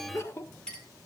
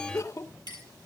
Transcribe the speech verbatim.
(no speech)